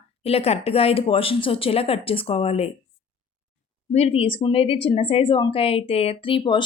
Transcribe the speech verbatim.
ఇలా కరెక్ట్గా ఐదు పోర్షన్స్ వచ్చేలా కట్ చేసుకోవాలి. మీరు తీసుకునేది చిన్న సైజు వంకాయ అయితే త్రీ పోర్షన్